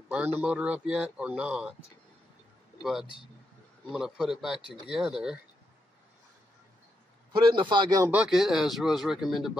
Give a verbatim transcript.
burned the motor up yet or not, but I'm going to put it back together. Put it in a five gallon bucket as was recommended by